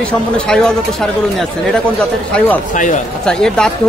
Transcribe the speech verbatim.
সম্পূর্ণ শাহিওয়াল জাতের ষাঁড়গুলো নিয়ে আসছেন। এটা কোন জাতের? শাহিওয়াল। শাহিওয়াল। আচ্ছা, এর দাঁত